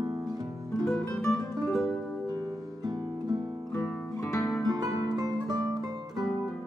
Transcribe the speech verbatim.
(no speech)